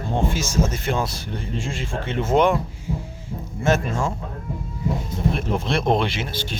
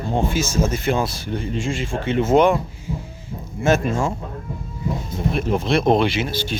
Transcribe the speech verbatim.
Mon fils, la différence, le, le juge, il faut qu'il le voie maintenant, la vraie origine, ce qui